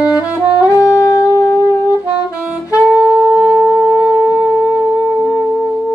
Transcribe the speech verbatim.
(no speech)